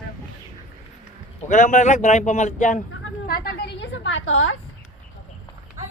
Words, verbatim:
Huwag ka lang malalag, maraming pamalit dyan. Tatanggalin niyo sapatos?